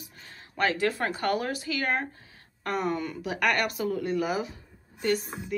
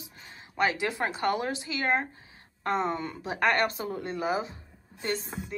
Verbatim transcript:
like different colors here. Um, but I absolutely love this.